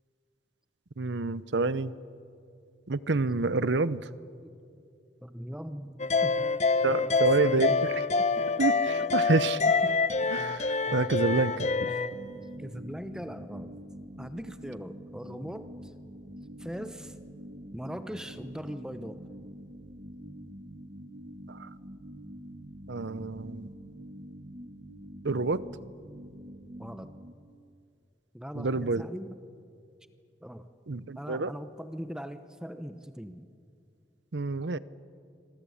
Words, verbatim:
امم ثواني. ممكن الرياض. الرياض. لا ثواني ده ايه؟ معلش. آه، كازابلانكا. كازابلانكا لا غلط. هديك اختيارات: الرباط، فاس، مراكش، الدار البيضاء. آه، الرباط. غلط. غلط الدار يا البيضاء. سعيد. غلط. انا انا البيضاء. مقدم كده عليك فرق نقطتين. مم، ماشي.